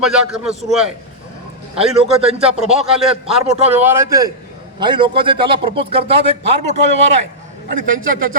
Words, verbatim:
मजा करणं सुरू आहे। काही लोक त्यांच्या प्रभावाखाली आहेत, फार मोठा व्यवहार आहे ते। काही लोक जे त्याला प्रपोज करतात एक फार मोठा व्यवहार आहे आणि त्यांच्या त्याच्या